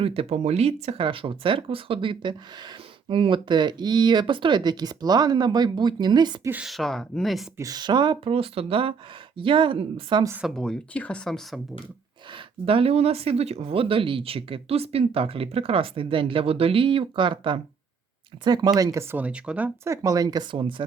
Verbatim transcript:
Помоліться, хорошо в церкву сходити. От, і построїти якісь плани на майбутнє, не спіша, не спіша просто, да, я сам з собою, тихо сам з собою. Далі у нас йдуть водолійчики. Туз пентаклей, прекрасний день для водоліїв, карта. Це як маленьке сонечко, да? Це як маленьке сонце.